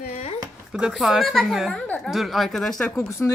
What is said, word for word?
Ne? Bu da parfümü. Dur arkadaşlar, kokusunu